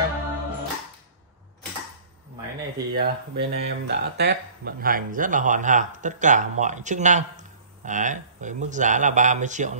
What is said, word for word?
Máy này thì bên em đã test vận hành rất là hoàn hảo, tất cả mọi chức năng. Đấy, với mức giá là ba mươi triệu